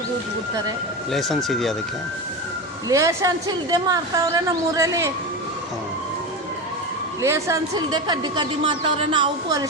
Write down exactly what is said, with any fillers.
ಕೂತ್ಬಿಡ್ತಾರೆ. Licence ಇದೆಯಾ ಅದಕ್ಕೆ? Licence ಇಲ್ಲದೆ ಮಾರ್ತಾವ್ರೆ ನಮ್ಮೂರಲ್ಲಿ. ಲೈಸೆನ್ಸ್ ಇಲ್ಲದೆ ಕಡ್ಡಿ ಕಡ್ಡಿ ಮಾರ್ತಾವ್ರೆ. ನಾವು ಪೊಲೀಸ್